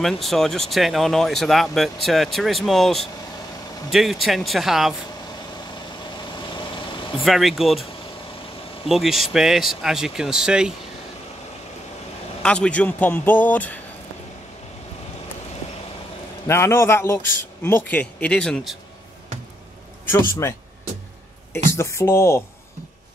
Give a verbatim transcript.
So just take no notice of that, but uh, Turismos do tend to have very good luggage space, as you can see. As we jump on board, now I know that looks mucky, it isn't, trust me, it's the floor.